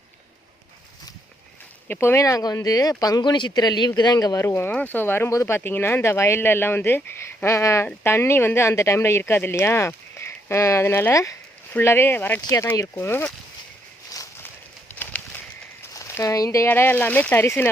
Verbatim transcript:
எப்போவுமே நாங்கள் வந்து பங்குனி சித்திரை லீவுக்கு தான் இங்கே வருவோம். ஸோ வரும்போது பார்த்திங்கன்னா இந்த வயல்லலாம் வந்து தண்ணி வந்து அந்த டைமில் இருக்காது இல்லையா, அதனால் ஃபுல்லாகவே வறட்சியாக தான் இருக்கும். இந்த இடம் எல்லாமே தரிசு